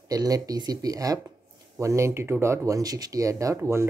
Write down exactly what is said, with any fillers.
telnet T C P app one ninety-two dot one sixty-eight dot one